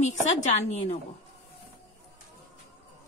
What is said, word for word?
Mixer jar নিয়ে নেব।